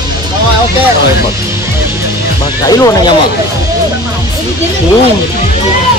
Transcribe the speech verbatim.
Rồi ok rồi. Bà gãy luôn anh em ạ. Ừ.